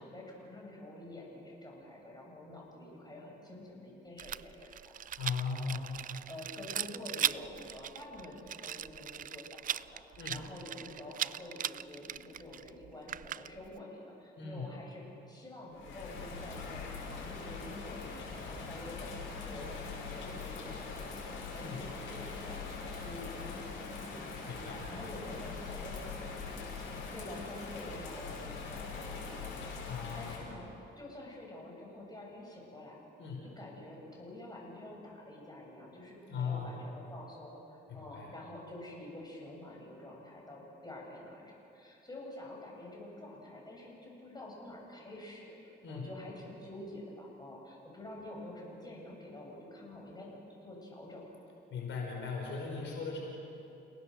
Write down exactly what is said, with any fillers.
我被纯纯的从我的眼睛被睁开的，然后我脑子里就开始很清醒的一件事儿在做。呃，跟工作也有，呃，大部分的时候就是做相关的，然后有的时候还会有一些比如说这种人际关系的、生活里的，因为我还是希望能够就是在一些工作里去稍微的多的就算睡着了之后，第二天醒过来，就感觉头一天晚上就像打了一架一样，就是没有完全的放松，嗯，然后就是一个循环一个状态到第二天晚上。所以我想要改变这个状态，但是就不知道从哪儿开始，嗯，就还挺纠结的吧，哦，我不知道你有没有什么建议能给到我，就看看我应该怎么去做调整。明白明白，我觉得您说的是